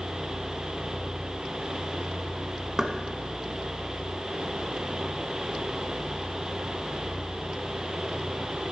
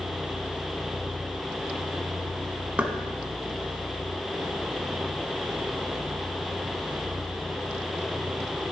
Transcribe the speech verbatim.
(no speech)